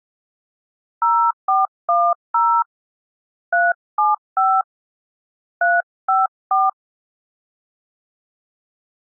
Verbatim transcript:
(no speech)